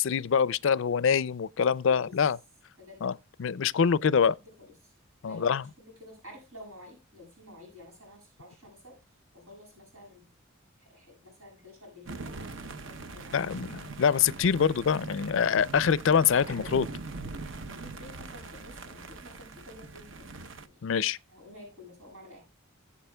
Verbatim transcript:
السرير بقى وبيشتغل هو نايم والكلام ده، لا. بجد اه م- مش كله كده بقى. بجد خالص. اه ده يعني راح. مش كله كده، عارف لو مواعيد، لو في مواعيد يعني مثلا انا اصحى عشرة مثلا واخلص مثلا ح- مثلا حداشر بالليل، طب لا يعني لا بس كتير برضو ده يعني، آ- آ- اخرك ثمان ساعات المفروض. في بريك مثلا في النص، يعني بريك مثلا في كذا بريك مثلا، يعني ماشي. هقوم اكل مثلا، اقوم اعمل اكل.